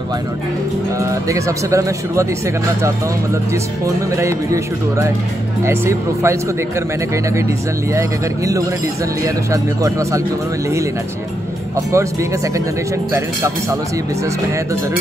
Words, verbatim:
Why not. देखिए सबसे पहले मैं शुरुआत इससे करना चाहता हूँ, मतलब जिस फ़ोन में मेरा ये वीडियो शूट हो रहा है, ऐसे ही प्रोफाइल्स को देखकर मैंने कहीं ना कहीं डिसीजन लिया है कि अगर इन लोगों ने डिसीजन लिया है तो शायद मेरे को अठारह साल की उम्र में ले ही लेना चाहिए। Of course being a second generation parents काफ़ी सालों से ये बिजनेस में है, तो ज़रूर